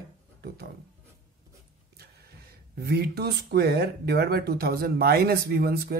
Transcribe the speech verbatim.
Two thousand. V two square divided by two thousand minus V one square